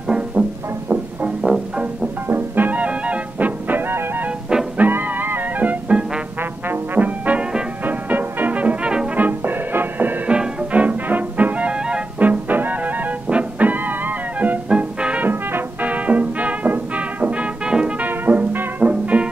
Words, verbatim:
(no speech)